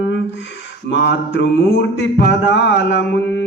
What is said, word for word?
మాతృమూర్తి పదాల ముందు